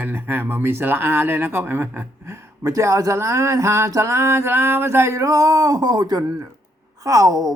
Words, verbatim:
มันมีสระอาเลยนะครับไม่ใช่เอาสระทาสระสระมาใส่โอ้จนเข้า